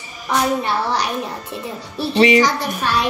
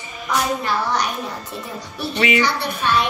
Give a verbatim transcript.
Oh, I know, I know to do. You can we, cut the fries.